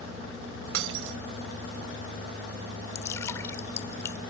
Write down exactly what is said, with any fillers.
(no speech)